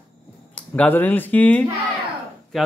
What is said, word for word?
गाजर इंग्लिश की